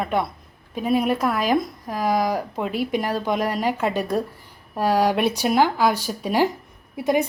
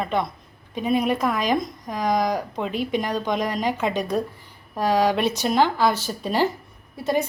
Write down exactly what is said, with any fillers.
കേട്ടോ. പിന്നെ നിങ്ങൾ കായം പൊടി, പിന്നെ അതുപോലെ തന്നെ കടുക്, വെളിച്ചെണ്ണ ആവശ്യത്തിന്, ഇത്രയും